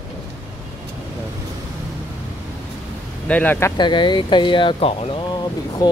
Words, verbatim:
Đây là cắt cái cây cỏ nó bị khô.